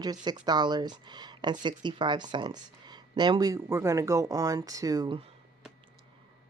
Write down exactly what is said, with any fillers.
hundred six dollars and sixty-five cents. Then we, we're going to go on to